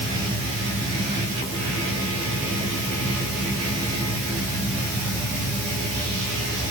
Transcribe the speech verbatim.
(no speech)